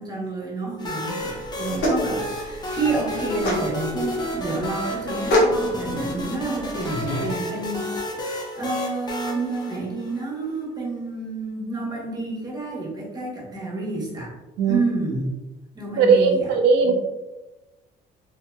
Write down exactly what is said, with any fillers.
จังเลยเนาะแล้วก็แบบที่โอเคเลยเดี๋ยวเดี๋ยวเราจะไม่ต้องแบบนั้นถ้าเราเปลี่ยนเป็นเอ่อเมืองไหนดีเนาะเป็นนอร์มันดีก็ได้อยู่ใกล้ๆกับปารีสอ่ะอืมนอร์มันดีเคยได้ยิน